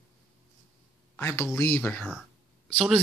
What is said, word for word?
I believe in her. So does